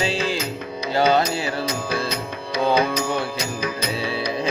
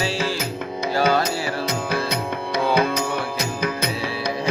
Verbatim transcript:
யானிருந்து ஓங்குகின்றேன்.